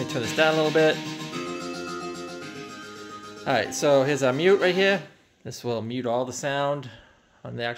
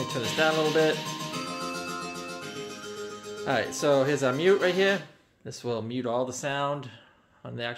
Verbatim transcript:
Turn this down a little bit. Alright, so here's our mute right here. This will mute all the sound on the actual